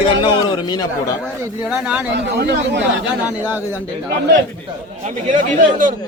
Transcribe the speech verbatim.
ஒரு மீனா போடா நான்